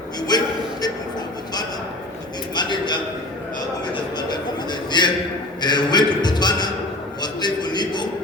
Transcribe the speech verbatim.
We wait for statement from Botswana, the manager, uh, who is the here. Uh, went to Botswana, was there for Nico.